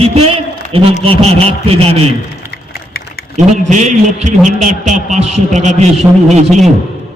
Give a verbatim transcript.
দিতে এবং কথা রাখতে জানে। এবং যেই লক্ষ্মীর ভান্ডারটা পাঁচশো টাকা দিয়ে শুরু হয়েছিল